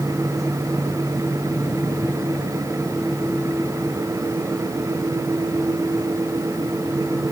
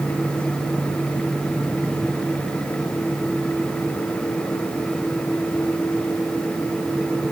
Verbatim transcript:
(no speech)